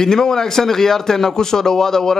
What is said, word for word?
inimo wanaagsan khiyaarteena ku soo dhawaada